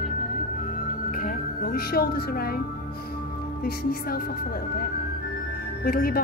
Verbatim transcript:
Okay, roll your shoulders around, loosen yourself off a little bit, wiggle your back.